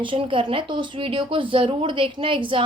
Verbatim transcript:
Mention करना है, तो उस वीडियो को ज़रूर देखना। एग्ज़ाम